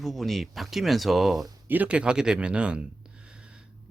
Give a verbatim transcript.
부분이 바뀌면서 이렇게 가게 되면은